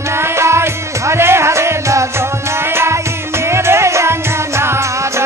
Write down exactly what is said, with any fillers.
आई, हरे हरे लगो